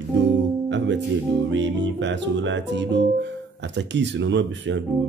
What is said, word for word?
do. Alphabet do, re, mi, fa, sol, la, ti, do. After keys, no no be do,